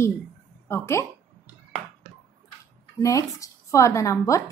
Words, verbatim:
Okay. Next, for the number